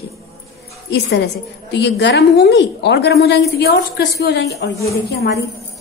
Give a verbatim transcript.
इस तरह से। तो ये गर्म होंगी और गर्म हो जाएंगी तो ये और क्रिस्पी हो जाएंगी। और ये देखिए हमारी